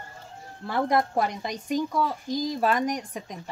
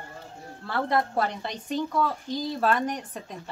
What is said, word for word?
Mauda cuarenta y cinco y Vane setenta.